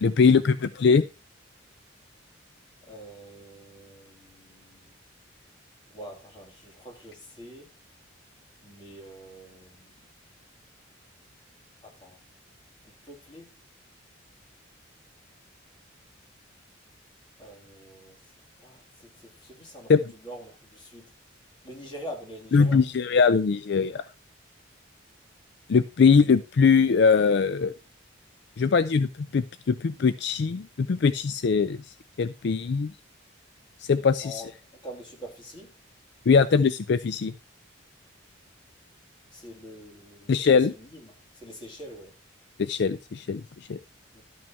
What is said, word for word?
Le pays le plus peuplé? Euh... Ouais, attends, je, je crois que je sais, mais euh... attends, plus peuplé? Euh... C'est pas... c'est- c'est- Je sais plus si c'est en Afrique C'est du Nord ou en Afrique du Sud. Le Nigeria, le le Nigeria. Nigeria, le Nigeria. Le pays le plus, euh, je vais pas dire le plus, pe- le plus petit. Le plus petit, c'est c'est quel pays? Je sais pas si En, c'est. en termes de superficie, Oui, en termes de superficie. c'est le... c'est Seychelles. minime. C'est les Seychelles, ouais. Seychelles, Seychelles, Seychelles.